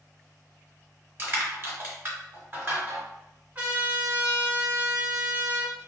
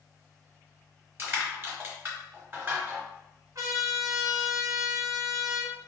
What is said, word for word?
(no speech)